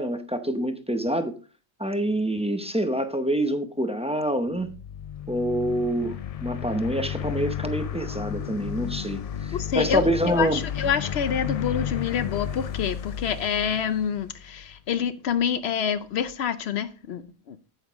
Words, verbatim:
vai ficar tudo muito pesado. Aí, sei lá, talvez um curau, né? Ou uma pamonha. Acho que a pamonha fica meio pesada também, não sei. Não sei, Mas, eu, talvez eu, um... acho, eu acho que a ideia do bolo de milho é boa. Por quê? Porque é, ele também é versátil, né?